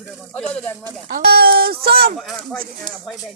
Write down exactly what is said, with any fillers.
সব